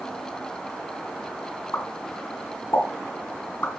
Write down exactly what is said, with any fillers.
(no speech)